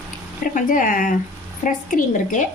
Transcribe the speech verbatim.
அப்புறம் கொஞ்சம் fresh cream இருக்குது,